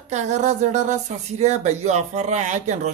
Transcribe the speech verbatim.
Kagara zedara sasire bayo afara I can